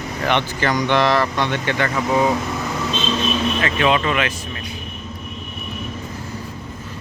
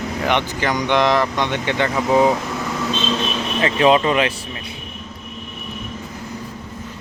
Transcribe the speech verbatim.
আজকে আমরা আপনাদেরকে দেখাবো একটি অটো রাইস মিল।